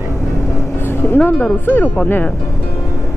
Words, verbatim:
なんだろう、水路かね。